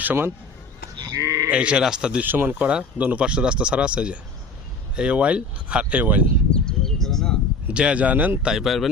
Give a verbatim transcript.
সমান এই সে রাস্তা দৃশ্যমান করা দোনো পাশে রাস্তা ছাড়া আছে যে এই ওয়াইল আর এই ওয়াইল যে জানেন তাই পারবেন।